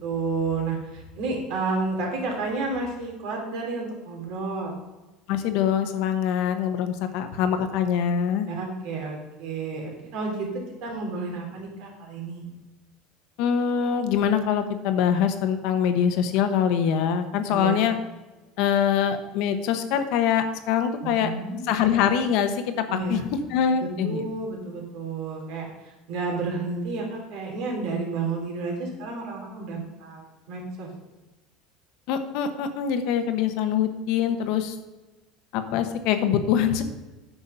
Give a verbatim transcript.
Tuh, nah ini, mmm, tapi Kakaknya masih kuat nggak nih untuk ngobrol? Masih dong semangat ngobrol sa Kak sama Kakaknya. Oke oke. Oke kalau gitu kita ngobrolin apa nih Kak kali ini? Mmm, gimana kalau kita bahas tentang media sosial kali ya? Kan Iya. soalnya, eee, medsos kan kayak sekarang tuh kayak sehari-hari nggak sih kita Iya. pakainya? Kayak gitu. Betul betul betul. Kayak nggak berhenti ya Kak, kayaknya dari bangun tidur aja sekarang orang-orang udah buka medsos. Mhm mhm, jadi kayak kebiasaan rutin, terus apa sih, kayak kebutuhan seh